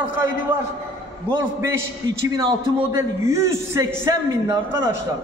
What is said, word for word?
Kaydı var. Golf beş iki bin altı model yüz seksen binde arkadaşlar.